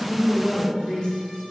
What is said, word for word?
New World